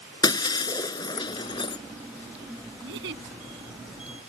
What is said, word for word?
(no speech)